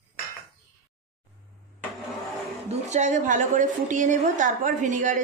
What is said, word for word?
দুধটা আগে ভালো করে ফুটিয়ে নেব, তারপর ভিনিগারে